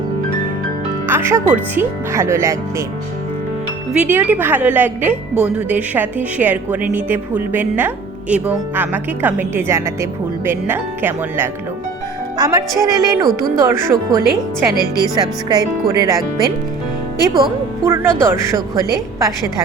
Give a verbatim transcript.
আশা করছি ভালো লাগবে। ভিডিওটি ভালো লাগলে বন্ধুদের সাথে শেয়ার করে নিতে ভুলবেন না এবং আমাকে কমেন্টে জানাতে ভুলবেন না কেমন লাগলো। আমার চ্যানেলে নতুন দর্শক হলে চ্যানেলটি সাবস্ক্রাইব করে রাখবেন এবং পুরনো দর্শক হলে পাশে থাকবেন।